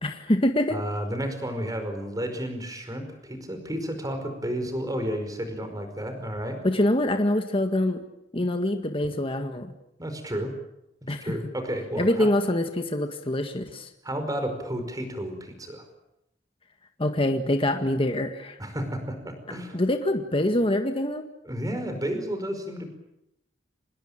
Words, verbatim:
Uh, the next one we have a legend shrimp pizza. Pizza topped with basil. Oh yeah, you said you don't like that. All right. But you know what? I can always tell them, you know, leave the basil at home. That's true. That's true. Okay. Well, Everything how, else on this pizza looks delicious. How about a potato pizza? Okay, they got me there. Do they put basil on everything though? Yeah, basil does seem to